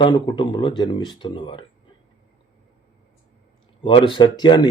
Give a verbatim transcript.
సాతాను కుటుంబంలో జన్మిస్తున్నవారు. వారు సత్యాన్ని